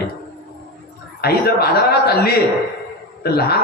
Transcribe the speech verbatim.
आई जर बाजाराला चालली आहे तर लहान